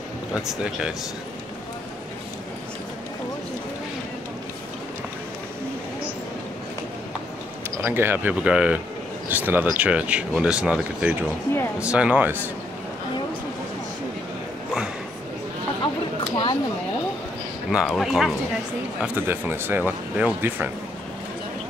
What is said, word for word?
That's their case. I don't get how people go just another church or just another cathedral. Yeah. It's so nice. I always think that's I wouldn't climb them all. No, I wouldn't climb them all. I have to definitely see it. Like, they're all different.